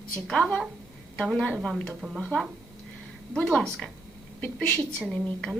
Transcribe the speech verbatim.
цікава та вона вам допомогла, будь ласка, підпишіться на мій канал.